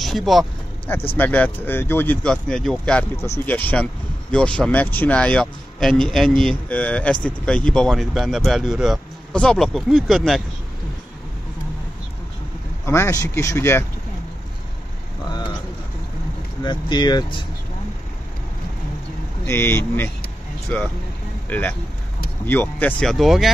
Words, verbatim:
hiba, hát ezt meg lehet gyógyítgatni, egy jó kárpitos ügyesen, gyorsan megcsinálja, ennyi, ennyi esztétikai hiba van itt benne belülről. Az ablakok működnek, a másik is ugye letilt, így föl, le. Jó, teszi a dolgát.